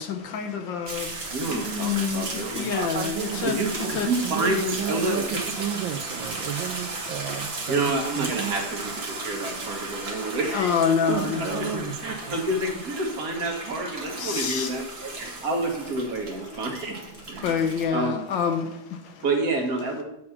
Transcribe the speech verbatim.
some kind of a... We don't know what we're talking about. Yeah. You find... You know, I'm not going to have to just hear about target over there. Oh, no. I was going to say, you can find that target. I just want to hear that. I'll listen to it later. It's fine. But, yeah. Um, um, but, yeah, no, that was...